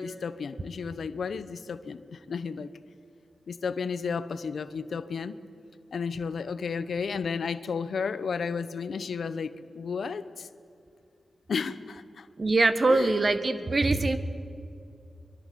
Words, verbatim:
dystopian. And she was like, what is dystopian? And I like, dystopian is the opposite of utopian. And then she was like, okay, okay. And then I told her what I was doing, and she was like, what? Yeah, totally. Like it really seems